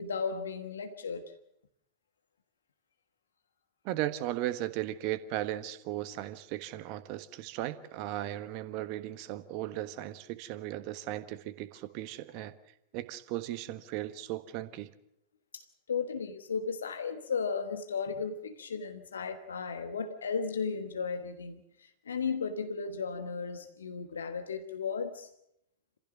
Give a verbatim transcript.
without being lectured. Uh, That's always a delicate balance for science fiction authors to strike. I remember reading some older science fiction where the scientific exposition, uh, exposition felt so clunky. Totally. So, besides uh, historical fiction and sci fi, what else do you enjoy reading? Any particular genres you gravitate towards?